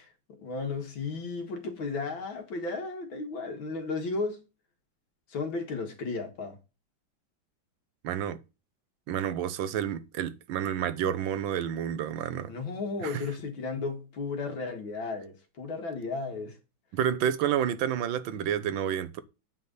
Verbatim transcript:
Bueno, sí, porque pues ya, pues ya, da igual. Lo- Los hijos son del que los cría, pa. Mano, mano, vos sos el, el, mano, el mayor mono del mundo, mano. No, yo le estoy tirando puras realidades, puras realidades. Pero entonces con la bonita nomás la tendrías de novia, ento-